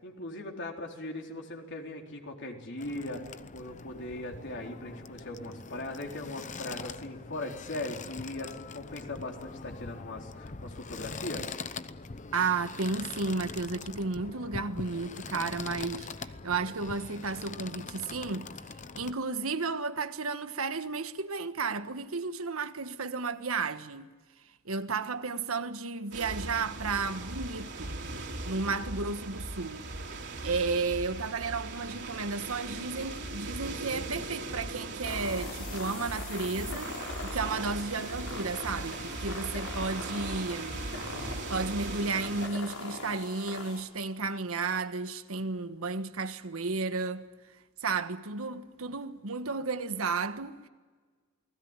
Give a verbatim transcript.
Inclusive eu tava para sugerir, se você não quer vir aqui qualquer dia, ou eu poder ir até aí pra gente conhecer algumas praias. Aí tem algumas praias assim, fora de série, que assim, compensa bastante estar tirando umas, umas fotografias. Ah, tem sim, Matheus, aqui tem muito lugar bonito, cara, mas eu acho que eu vou aceitar seu convite sim. Inclusive eu vou estar tirando férias mês que vem, cara. Por que que a gente não marca de fazer uma viagem? Eu tava pensando de viajar pra Bonito, no Mato Grosso do Sul. É, eu tava lendo algumas recomendações, dizem, dizem que é perfeito pra quem quer, tipo, ama a natureza e quer uma dose de aventura, sabe? Porque você pode, pode mergulhar em rios cristalinos, tem caminhadas, tem banho de cachoeira, sabe? Tudo, tudo muito organizado.